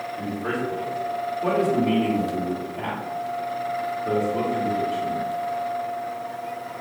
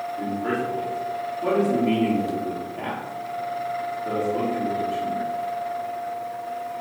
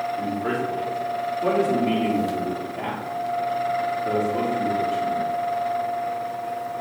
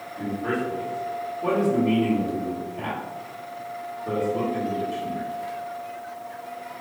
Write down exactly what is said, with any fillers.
In the first place, what is the meaning of the word cat? Let us look into the dictionary.